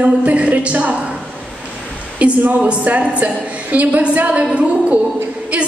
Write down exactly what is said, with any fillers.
у тих речах. І знову серце ніби взяли в руку,